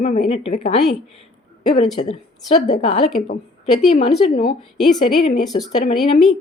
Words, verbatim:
అయినట్టువి కానీ వివరించదు. శ్రద్ధగా ఆలకింపం. ప్రతి మనుషులను ఈ శరీరమే సుస్థిరమని నమ్మి